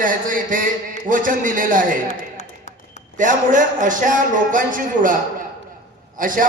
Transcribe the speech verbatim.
इथे वचन दिलेलं आहे. त्यामुळे अशा लोकांशी जुळा, अशा